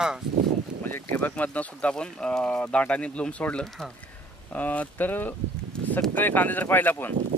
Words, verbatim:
म्हणजे ठिबकमधनं सुद्धा आपण दांडाने ब्लूम सोडलं तर सगळे कांदे जर पाहिलं आपण